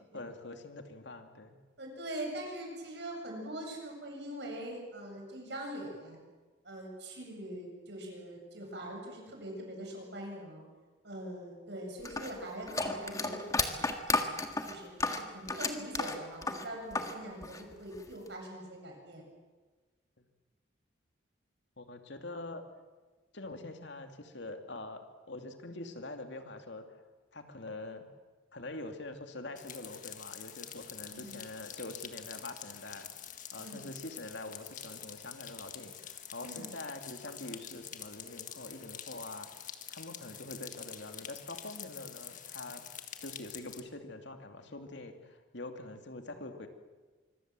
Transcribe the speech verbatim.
很核心的评判，对。呃，对，但是其实很多是会因为呃这张脸，呃去就是就反而就是特别特别的受欢迎，呃对，所以这个还可能就是你可以理解的啊，不知道你现在会不会又发生一些改变？我觉得这种现象其实呃，我就是根据时代的变化说，它可能可能有些人说时代是个轮回嘛，有些人说可能之前九十年代、八十年代，呃，甚至七十年代，我们会喜欢这种香港的老电影，然后现在其实相比于是什么零零后、一零后啊，他们可能就会更小的焦虑，但是到后面的呢，它就是也是一个不确定的状态嘛，说不定也有可能就会再会回